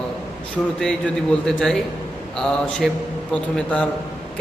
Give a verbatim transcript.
শুরুতেই যদি বলতে চাই, সে প্রথমে তার